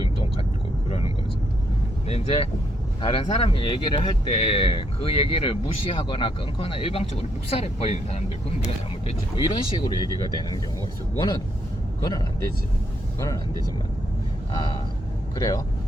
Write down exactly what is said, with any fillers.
똥 같고 그러는 거죠. 근데 이제 다른 사람이 얘기를 할 때 그 얘기를 무시하거나 끊거나 일방적으로 묵살해 버리는 사람들, 그건 네가 잘못됐지 뭐 이런 식으로 얘기가 되는 경우가 있어. 그거는 그거는 안 되지. 그거는 안 되지만 아 그래요?